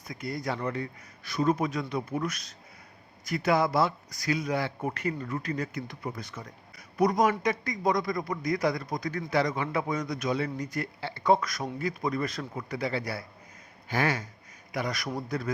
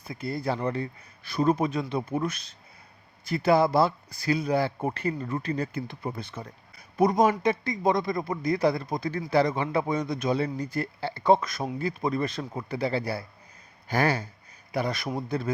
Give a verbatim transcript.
থেকে জানুয়ারির শুরু পর্যন্ত পুরুষ চিতাবাঘ সিলরা এক কঠিন রুটিনে কিন্তু প্রবেশ করে। পূর্ব অ্যান্টার্কটিক বরফের ওপর দিয়ে তাদের প্রতিদিন তেরো ঘন্টা পর্যন্ত জলের নিচে একক সঙ্গীত পরিবেশন করতে দেখা যায়। হ্যাঁ, তারা সমুদ্রের